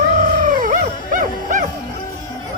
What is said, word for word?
(no speech)